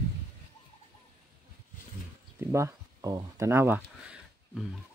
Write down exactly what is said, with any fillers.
Diba? Oh, tanawa. Mm.